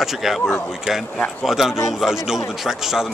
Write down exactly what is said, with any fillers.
Patrick out wherever we can, yeah. But I don't do all those northern tracks, southern